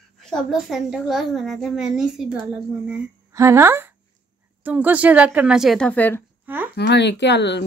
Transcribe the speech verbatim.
सब लोग Santa Claus बनाते, मैंने इसी भी अलग बनाया है ना। तुमको शक करना चाहिए था फिर। हाँ ये क्या